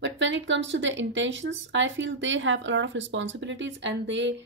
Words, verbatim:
But when it comes to the intentions, I feel they have a lot of responsibilities and they